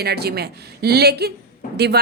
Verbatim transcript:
energy में, लेकिन